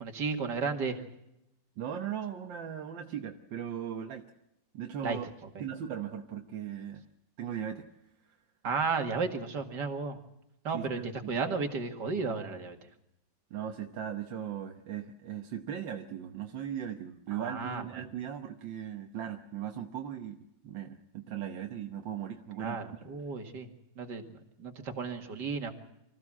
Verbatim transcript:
Una chica, una grande, No, no, no, una, una chica, pero light. De light, hecho, ok. sin azúcar mejor, porque tengo diabetes. Ah, diabético sos, mirá vos. No, Sí, pero soy ¿te estás cuidando? Viste que es jodido ahora la diabetes. No, sí está, de hecho, es- es- soy prediabético, no soy diabético. Pero igual tengo que Ah, tener bueno, cuidado porque, claro, me pasa un poco y me entra la diabetes y me puedo morir, me puedo claro. enfermar. Uy, sí. No te, no te estás poniendo insulina.